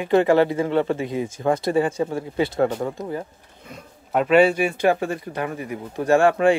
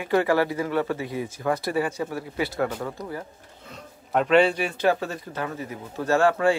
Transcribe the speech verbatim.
করে কালার ডিজাইনগুলো আপনাদের দেখিয়ে দিচ্ছি। ফার্স্টে দেখাচ্ছি আপনাদেরকে পেস্ট কালারটা, ধরো তো ইয়া। আর প্রাইস রেঞ্জটা আপনাদেরকে ধারণা দিয়ে দেবো। তো যারা আপনারা